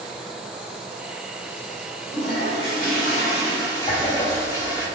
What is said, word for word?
(no speech)